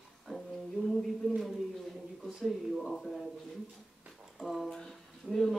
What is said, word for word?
अनि यो मुभी पनि मैले यो मुभी कसरी यो अगाडि बढ्यो मेरो